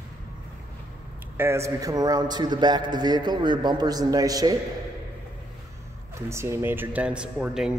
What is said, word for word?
As we come around to the back of the vehicle, rear bumper's in nice shape. Didn't see any major dents or dings